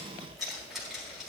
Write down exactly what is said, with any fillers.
(no speech)